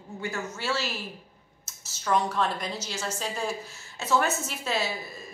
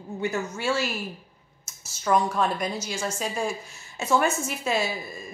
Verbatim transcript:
with a really strong kind of energy. As I said, that it's almost as if they're